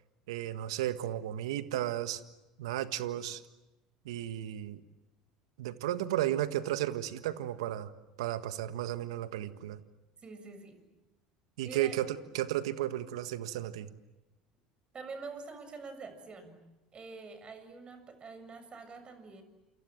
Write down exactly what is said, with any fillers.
eh, no sé, como gomitas, nachos y de pronto por ahí una que otra cervecita como para, para pasar más o menos la película. Sí, sí, sí. ¿Y Y qué, qué de, otro, qué otro tipo de películas te gustan a ti? también me gustan mucho las de acción. Eh, hay una, hay una saga también